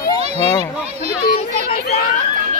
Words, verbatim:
हाँ